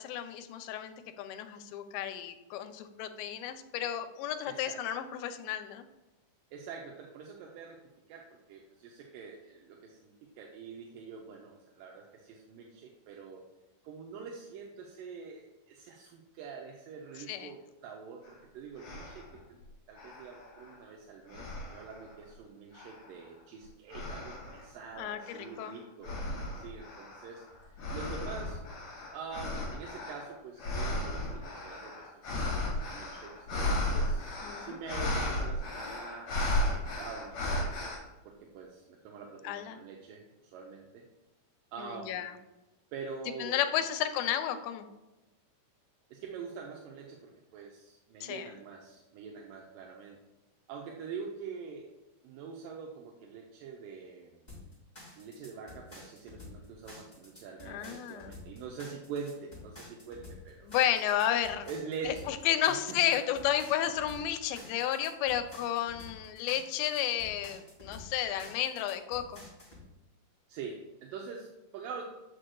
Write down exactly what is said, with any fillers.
hacer lo mismo, solamente que con menos azúcar y con sus proteínas, pero uno trata de sonar Exacto. más profesional, ¿no? Exacto, tra por eso traté de rectificar, porque, pues, yo sé que lo que significa, y dije yo: "Bueno, o sea, la verdad es que sí es un milkshake", pero como no le siento ese ese azúcar, ese Sí, rico sabor, porque te digo, el milkshake que te tal vez, digamos, tomo una vez al mes, estoy hablando que es un milkshake de cheesecake, algo pesado, ah, qué así rico. rico, sí, entonces, los demás, am, en ese caso, pues, yo aprovecho la oportunidad de que estos son estos milkshakes, entonces, sí me hago una vez a la semana, eh, cada domingo, porque, pues, me tomo la proteína ¡Hala! con leche, usualmente, Mm, ya. am, Tipo, ¿no pero la puedes hacer con agua o cómo? es que me gustan más con leche porque, pues, me Sí, llenan más, me llenan más claramente. Aunque te digo que no he usado como que leche de leche de vaca, por así decirlo, sino que he usado más como leche de almendra ah. últimamente. Y no sé si cuente, no sé si cuente, pero Bueno, a ver, es e es leche. que no sé, tú también puedes hacer un milkshake de Oreo, pero con leche de, no sé, de almendra o de coco. Sí, entonces, pongamos